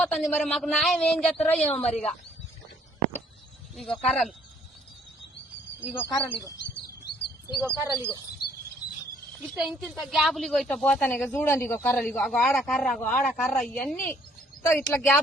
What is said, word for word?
పోతుంది మరి మాకు న్యాయం ఏం చేస్తారో ఏమో మరిగా. ఇగో కర్రలు ఇగో కర్రలు ఇగో ఇగో కర్రలు ఇగో ఇట్ట ఇంత గ్యాపులు ఇగో ఇట్లా పోతాను ఇక చూడండి. ఇగో కర్రలు ఇగో అగో ఆడ కర్ర అగో ఆడ కర్ర ఇవన్నీ ఇట్లా గ్యాప్